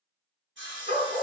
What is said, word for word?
(no speech)